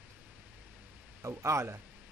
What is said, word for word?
أو أعلى